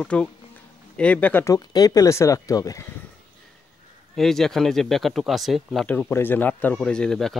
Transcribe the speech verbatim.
টুক এই বেকাটুক এই প্লেসে রাখতে হবে। এই যে এখানে যে বেকাটুক আছে নাটের উপরে যে নাট, তার উপরে যে বেকা